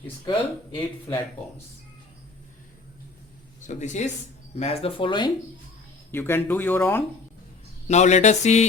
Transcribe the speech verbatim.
skull, eight flat bones. So this is match the following. You can do your own. Now let us see